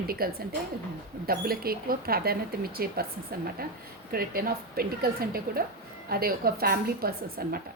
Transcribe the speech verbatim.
Pentacles అంటే డబ్బులకి ఎక్కువ ప్రాధాన్యత ఇచ్చే పర్సన్స్ అనమాట. ఇక్కడ టెన్ ఆఫ్ పెంటికల్స్ అంటే కూడా అదే ఒక ఫ్యామిలీ పర్సన్స్ అనమాట.